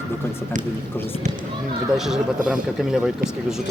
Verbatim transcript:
do końca ten wynik korzystny. Wydaje się, że chyba ta bramka Kamila Wojtkowskiego z rzutu